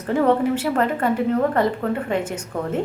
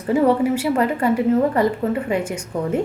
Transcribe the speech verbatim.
ఒక నిమిషం పాటు కంటిన్యూగా కలుపుకుంటూ ఫ్రై చేసుకోవాలి.